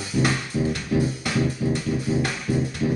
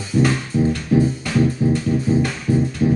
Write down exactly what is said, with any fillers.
(no speech)